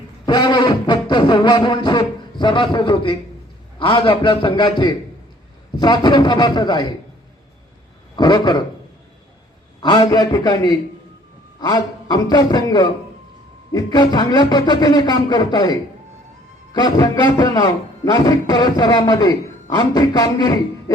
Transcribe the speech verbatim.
त्यावेळेस फक्त सव्वा दोनशे सभासद होते. आज आपल्या संघाचे सातशे सभासद आहे. खरोखर आज या ठिकाणी आज आमचा संघ इतक्या चांगल्या पद्धतीने काम करत आहे का संघाचं नाव नाशिक परिसरामध्ये आमची कामगिरी